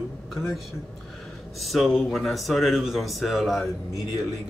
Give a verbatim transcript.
collection. So when I saw that it was on sale, I immediately